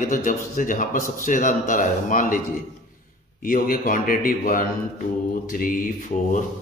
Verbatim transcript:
ये तो जब से जहाँ पर सबसे ज़्यादा अंतर आएगा, मान लीजिए ये हो गया quantity one two three four